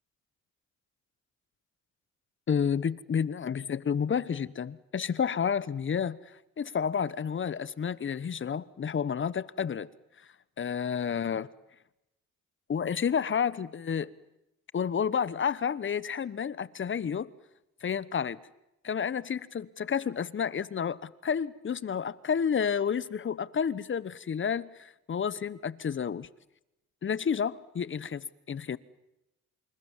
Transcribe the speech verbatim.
أه، بت- ب- نعم، بشكل مباشر جدا. ارتفاع حرارة المياه يدفع بعض أنواع الأسماك إلى الهجرة نحو مناطق أبرد. أه، وارتفاع حرارة ال- أه، والب- والبعض الآخر لا يتحمل التغير فينقرض. كما أن تلك ت- تكاتل الأسماك يصنع أقل يصنع أقل أه، ويصبح أقل بسبب اختلال مواسم التزاوج. النتيجة هي انخفاض